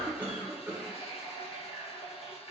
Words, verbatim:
(no speech)